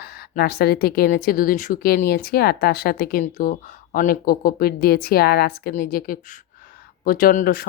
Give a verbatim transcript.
Nursery থেকে এনেছি, দুদিন শুকিয়ে নিয়েছি। আর তার সাথে কিন্তু অনেক কোকোপিট দিয়েছি। আর আজকে নিজেকে প্রচণ্ড